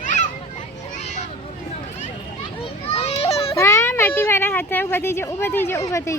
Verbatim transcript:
હા માટી વાળા હાથ ઉભા થઈ જાય ઉભા થઈ જાય ઉભા થઈ